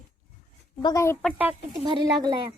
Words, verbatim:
बघा हे पट्टा किती भारी लागलाय.